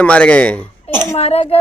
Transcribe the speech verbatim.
मारे गए? मारे गए